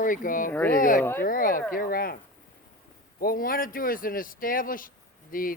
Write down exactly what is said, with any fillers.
There we go. There Good you go. girl. Get around. What we want to do is an establish the